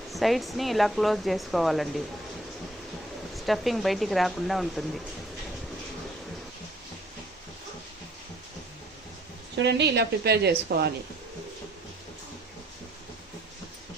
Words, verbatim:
సైడ్స్ని ఇలా క్లోజ్ చేసుకోవాలండి, స్టఫింగ్ బయటికి రాకుండా ఉంటుంది. చూడండి ఇలా ప్రిపేర్ చేసుకోవాలి.